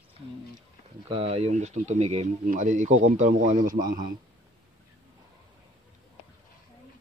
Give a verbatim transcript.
Hmm. Pagka yung gustong tumigim, kung alin, i-compare mo kung alin mas maanghang.